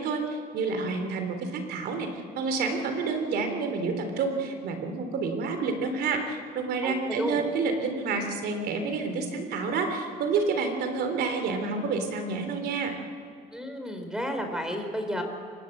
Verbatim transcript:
thôi, như là hoàn thành một cái phát thảo nè, hoặc là sản phẩm nó đơn giản để mà giữ tập trung mà cũng không có bị quá áp lực đâu ha. Rồi ngoài ra Ok có thể luôn. lên cái lịch linh hoạt xen kẽ mấy cái hình thức sáng tạo đó, cũng giúp cho bạn tận hưởng đa dạng mà không có bị sao nhãng đâu nha. Ừm, ra là vậy. Bây giờ